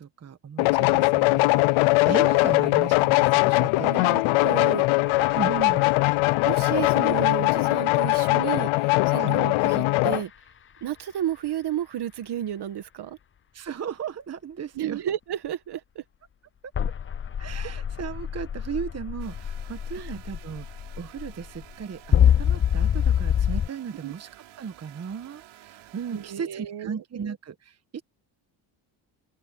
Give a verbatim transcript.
とか思いつきますね。映画館もありましたね、最初の方で。うん。もし、その、おじさんと一緒にセントラルコーヒーって、夏でも冬でもフルーツ牛乳なんですか？そうなんですよ。寒かった冬でも、ま、というのは多分、お風呂ですっかり温まった後だから冷たいのでも美味しかったのかな。うん、季節に関係へえ。なく、い